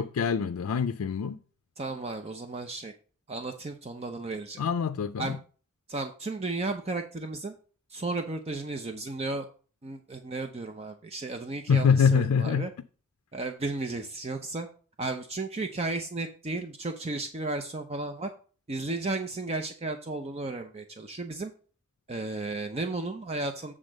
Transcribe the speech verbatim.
Yok, gelmedi. Hangi film bu? Tamam abi, o zaman şey anlatayım, onun adını vereceğim. Anlat Abi, bakalım. tamam, tüm dünya bu karakterimizin son röportajını izliyor. Bizim Neo, Neo diyorum abi. Şey adını iyi ki yanlış söyledim abi. Ee, bilmeyeceksin yoksa. Abi çünkü hikayesi net değil. Birçok çelişkili versiyon falan var. İzleyici hangisinin gerçek hayatı olduğunu öğrenmeye çalışıyor. Bizim eee Nemo'nun hayatın